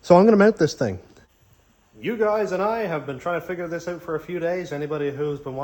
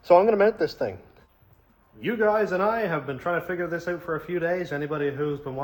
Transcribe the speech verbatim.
So I'm going to mount this thing. You guys and I have been trying to figure this out for a few days. Anybody who's been watching